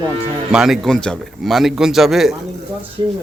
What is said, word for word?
মানিকগঞ্জ যাবে মানিকগঞ্জ যাবে